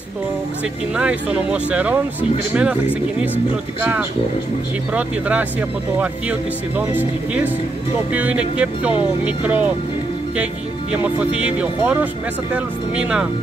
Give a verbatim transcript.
Το ξεκινάει στο νομό Σερών, συγκεκριμένα θα ξεκινήσει πιλωτικά η πρώτη δράση από το αρχείο της Ιδών Συλλικής, το οποίο είναι και πιο μικρό και έχει διαμορφωθεί ήδη ο χώρος. Μέσα τέλος του μήνα